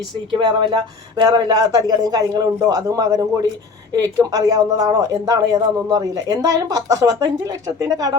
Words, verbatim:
ശ്രീക്ക് വേറെ വല്ല വേറെ വല്ല തരികടയും കാര്യങ്ങളും ഉണ്ടോ, അതും മകനും കൂടി ഏക്കും അറിയാവുന്നതാണോ, എന്താണ് ഏതാണെന്നൊന്നും അറിയില്ല. എന്തായാലും പത്ത് അറുപത്തഞ്ച് ലക്ഷത്തിൻ്റെ കടം